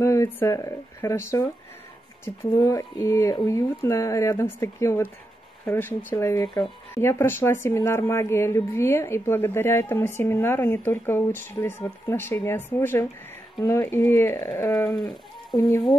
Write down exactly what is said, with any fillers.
Становится хорошо, тепло и уютно рядом с таким вот хорошим человеком. Я прошла семинар «Магия любви», и благодаря этому семинару не только улучшились вот отношения с мужем, но и э, у него